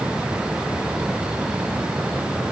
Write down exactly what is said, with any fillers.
(no speech)